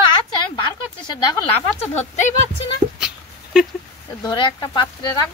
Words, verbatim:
আছে, আমি বার করছি, সে দেখো লাফাচ্ছে, ধরতেই পারছি না। ধরে একটা পাত্রে রাখ।